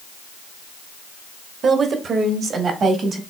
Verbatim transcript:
Fill with the prunes and let bake until